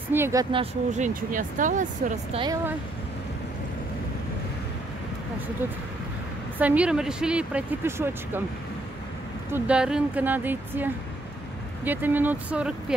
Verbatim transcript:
Снега от нашего уже ничего не осталось, все растаяло. Так что тут с Амиром решили пройти пешочком. Тут до рынка надо идти где-то минут сорок пять.